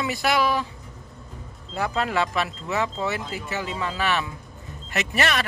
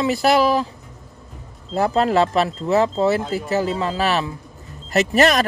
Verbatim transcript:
misal delapan delapan dua titik tiga lima enam, height-nya ada